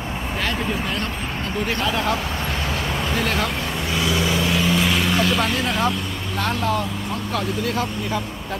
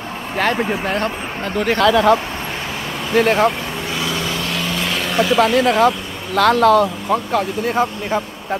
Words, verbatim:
ย้ายไปจุดไหนครับมาดูที่ขายนะครับนี่เลยครับปัจจุบันนี้นะครับร้านเราของเก่าอยู่ตรงนี้ครับนี่ครับจัด